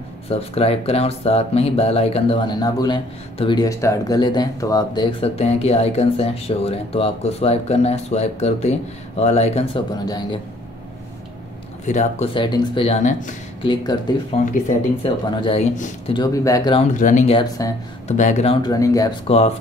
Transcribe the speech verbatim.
Subscribe करें और साथ में ही बेल आइकन दबाने ना भूलें। तो वीडियो स्टार्ट कर लेते हैं। तो आप देख सकते हैं कि आइकन्स हैं शो हो रहे हैं, तो आपको स्वाइप करना है। स्वाइप करते ही ऑल आइकन्स ओपन हो जाएंगे। फिर आपको सेटिंग्स पे जाना है, क्लिक करते ही फ़ॉन्ट की सेटिंग से ओपन हो जाएगी। तो जो भी बैकग्राउंड रनिंग ऐप्स हैं तो बैकग्राउंड रनिंग ऐप्स को ऑफ